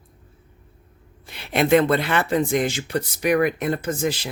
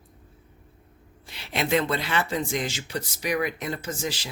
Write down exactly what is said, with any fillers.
And then what happens is you put spirit in a position